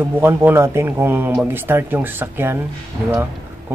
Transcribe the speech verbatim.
Subukan po natin kung mag-start yung sasakyan, di ba?